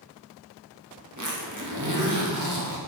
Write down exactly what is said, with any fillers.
(no speech)